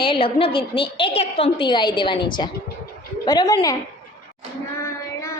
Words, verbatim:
લગ્ન ગીતની એક એક પંક્તિ ગાઈ દેવાની છે, બરાબર ને?